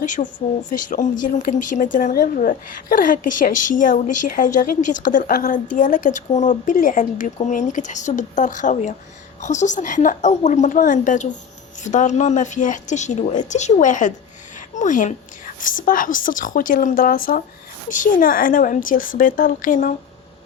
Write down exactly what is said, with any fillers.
يشوفوا فاش الام ديالهم كتمشي مثلا غير غير هكا شي عشيه ولا شي حاجه غير تمشي تقضي الاغراض ديالها كتكونوا ربي اللي عالم بكم، يعني كتحسوا بالدار خاويه. خصوصا حنا اول مره غنباتوا في دارنا ما فيها حتى شي لو... حتى شي واحد. المهم في الصباح وصلت خوتي للمدرسه، مشينا انا وعمتي للسبيطار، لقينا